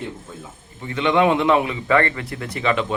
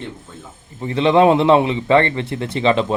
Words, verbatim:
இப்போ போயிடலாம். இப்போ இதில் தான் வந்து நான் உங்களுக்கு பேக்கெட் வச்சு தைச்சி காட்ட போகிறேன்.